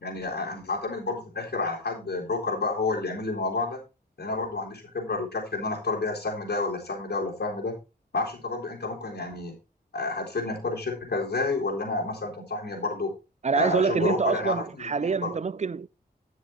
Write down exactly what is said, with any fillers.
يعني هعتمد برضه في الاخر على حد بروكر بقى هو اللي يعمل لي الموضوع ده، لان انا برضه ما عنديش الخبره الكافيه ان انا اختار بيها السهم ده ولا السهم ده ولا السهم ده. ما اعرفش انت برضه انت ممكن يعني هتفيدني اختار الشركه ازاي، ولا انا مثلا تنصحني برضه؟ انا عايز اقول لك ان انت اصلا حاليا انت ممكن